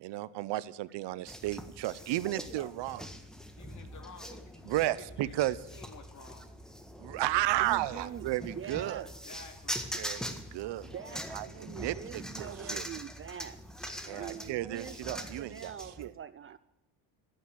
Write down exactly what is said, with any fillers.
You know, I'm watching something on estate trust, even if they're wrong. Even if they're wrong. Rest, because ah, very good, very good. I can manipulate this shit, and I tear this shit up. You ain't got shit.